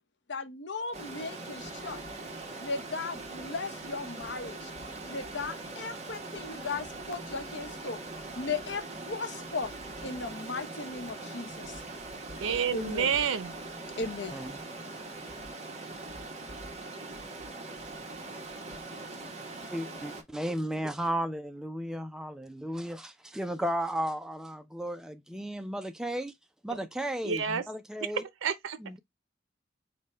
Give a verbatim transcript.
that no man can shut. May God bless your marriage. May God, everything you guys put your hands to, may it prosper in the mighty name of Jesus. Amen. Amen. Amen. Amen. Hallelujah. Hallelujah. Giving God all honor and glory again. Mother K. Mother K. Yes. Mother K.